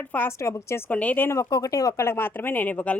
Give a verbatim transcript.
ఫాస్ట్గా బుక్ చేసుకోండి. ఏదైనా ఒక్కొక్కటి ఒక్కళ్ళకి మాత్రమే నేను ఇవ్వగలను.